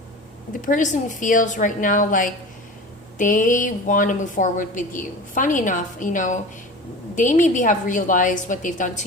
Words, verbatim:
the person feels right now like they want to move forward with you. Funny enough, you know, they maybe have realized what they've done to